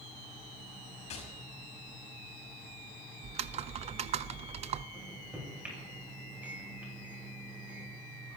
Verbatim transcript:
(no speech)